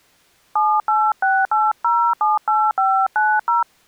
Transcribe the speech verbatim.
(no speech)